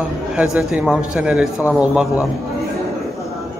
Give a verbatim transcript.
Həzrəti İmam Hüseyn əleyhissalam olmaqla